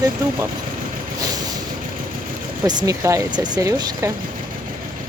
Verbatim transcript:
не думав. Посміхається Сережка.